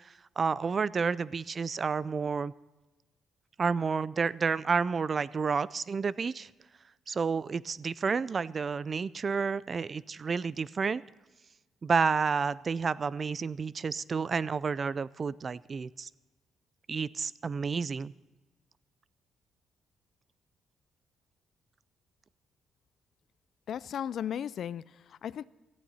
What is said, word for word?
Uh, over there, the beaches are more are more there there are more like rocks in the beach, so it's different. Like the nature, uh, it's really different. But they have amazing beaches too, and over there the food like it's it's amazing. That sounds amazing. I think